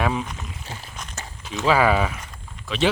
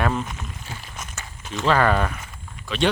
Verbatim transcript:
น้ำถือว่าก็เยอะ